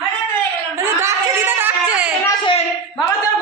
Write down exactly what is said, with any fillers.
ডাকছে দিদা ডাকছে বাবা তো